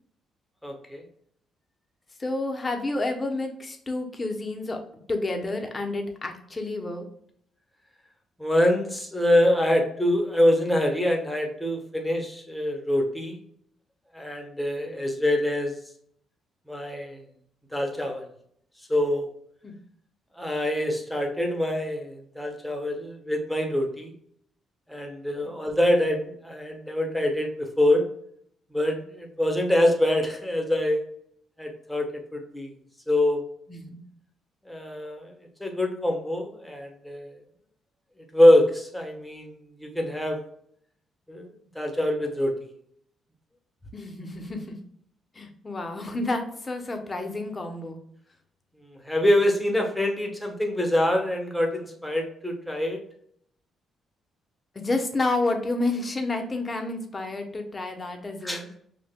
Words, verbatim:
Okay. So, have you ever mixed two cuisines o- together and it actually worked? Once uh, I had to, I was in a hurry and I had to finish uh, roti and uh, as well as my dal chawal. So Hmm. I started my dal chawal with my roti, and uh, although I had, I had never tried it before, but it wasn't as bad as I had thought it would be. So uh, it's a good combo and uh, it works. I mean, you can have uh, dal chawal with roti. Wow, that's a surprising combo. Mm, have you ever seen a friend eat something bizarre and got inspired to try it? Just now, what you mentioned, I think I'm inspired to try that as well.